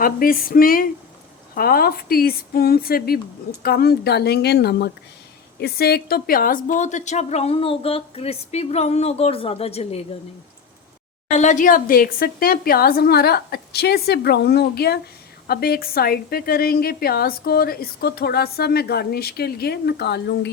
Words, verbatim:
अब इसमें half tea spoon से भी कम डालेंगे नमक। इससे एक तो प्याज बहुत अच्छा ब्राउन होगा, क्रिस्पी ब्राउन होगा और ज़्यादा जलेगा नहीं। चला जी, आप देख सकते हैं प्याज हमारा अच्छे से ब्राउन हो गया। अब एक साइड पे करेंगे प्याज को और इसको थोड़ा सा मैं गार्निश के लिए निकाल लूँगी।